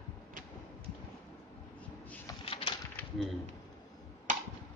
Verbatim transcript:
嗯